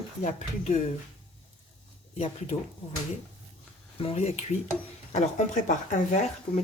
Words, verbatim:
il n'y a plus de, il n'y a plus d'eau, vous voyez. Mon riz est cuit. Alors, on prépare un verre. Vous mettez